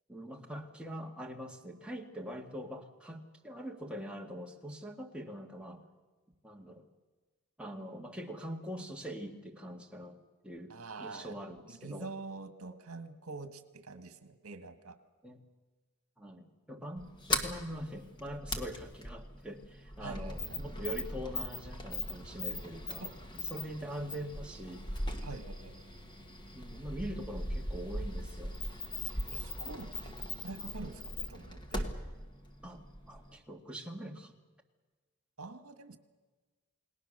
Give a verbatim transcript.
まあ、活気がありますね。タイって割と、まあ、活気があることにあると思うんです。どちらかっていうと、なんかまあ、なんだろう。あの、まあ、結構観光地としていいっていう感じかなっていう印象ああ、はあるんですけリど、ゾート観光地って感じですよね、なんか。ね、はい。でもバン、ベトナムはね、まあ、やっぱすごい活気があって、あの、はいはいもっとより東南アジア感を楽しめるというか、それでいて安全だし、はいはいはい。うんまあ、見るところも結構多いんですよ。え、飛行機ってどのくらいかかるんですか、ベトナムって。あ、あ、結構ろくじかんぐらいかかっああ、でも